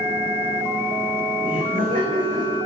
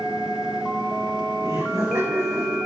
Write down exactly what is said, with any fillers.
(no speech)